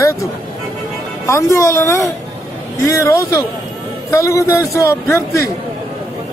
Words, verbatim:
లేదు. అందువలన ఈ రోజు తెలుగుదేశం అభ్యర్థి